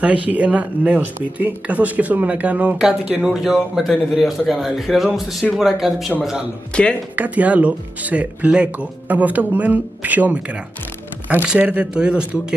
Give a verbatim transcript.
θα έχει ένα νέο σπίτι, καθώς σκεφτόμαι να κάνω κάτι καινούριο με το ενιδρία στο κανάλι. Χρειαζόμαστε σίγουρα κάτι πιο μεγάλο. Και κάτι άλλο σε πλέκο από αυτά που μένουν πιο μικρά. Αν ξέρετε το είδος του και